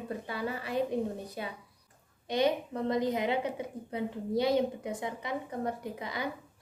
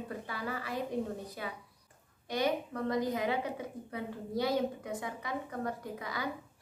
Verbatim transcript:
bertanah air Indonesia. E. Memelihara ketertiban dunia yang berdasarkan kemerdekaan